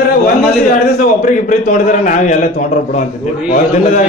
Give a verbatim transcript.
ಒಂದ್ ದಿವಸ ಎರಡು ದಿವಸ ಒಬ್ರಿಗೆ ಇಬ್ರಿಗೆ ತೊಗೊಂಡಿದ್ರೆ ನಾವ್ ಎಲ್ಲ ತೊಗೊಂಡ್ರ ಬಿಡು ಅಂತಿದ್ವಿ.